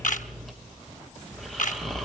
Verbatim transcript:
(no speech)